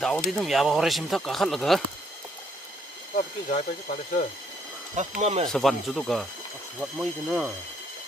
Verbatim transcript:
다우디 좀 야바호레심타 까칼라가 아버지 잘 빠지 빠졌어 아 마마 서반 주도가 뭐 이거는